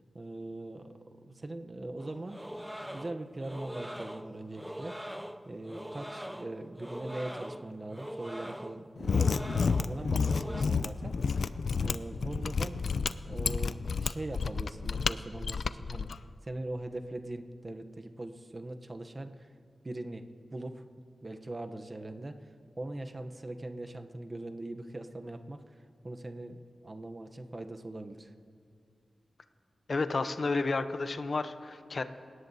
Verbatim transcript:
Ee, senin e, o zaman güzel bir planlama var ihtiyacın var öncelikle. Ee, kaç e, günde neye çalışman lazım? Soruları falan. Bundan bahsediyorsun zaten. Ee, burada da e, şey yapabilirsin motivasyon olması için. Hani senin o hedeflediğin devletteki pozisyonunda çalışan birini bulup, belki vardır çevrende, onun yaşantısıyla kendi yaşantını göz önünde iyi bir kıyaslama yapmak, bunu senin anlaman için faydası olabilir. Evet, aslında öyle bir arkadaşım var.